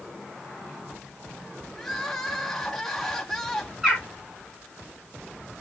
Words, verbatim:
(no speech)